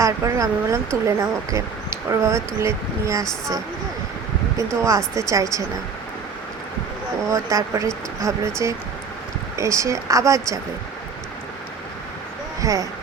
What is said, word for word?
তারপর আমি বললাম তুলে নাও ওকে, ওরভাবে তুলে নিয়ে আসছে, কিন্তু ও আসতে চাইছে না। ও তারপরে ভাবলো যে এসে আবার যাবে। হ্যাঁ,